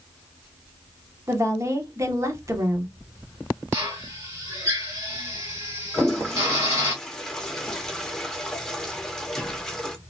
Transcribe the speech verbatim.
The valet then left the room.